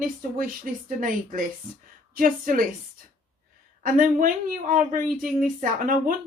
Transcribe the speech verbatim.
list, a wish list, a need list, just a list. And then when you are reading this out, and I want